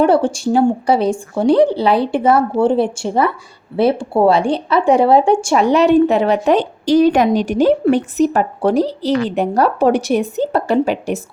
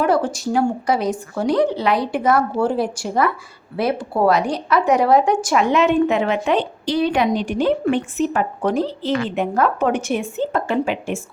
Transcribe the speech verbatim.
ఇప్పుడు ఒక చిన్న ముక్క వేసుకొని లైట్గా గోరువెచ్చగా వేపుకోవాలి. ఆ తర్వాత చల్లారిన తర్వాత వీటన్నిటిని మిక్సీ పట్టుకొని ఈ విధంగా పొడి చేసి పక్కన పెట్టేసుకోవాలి.